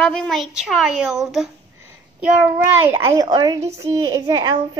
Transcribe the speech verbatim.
Robbing my child. You're right. I already see it's an elephant.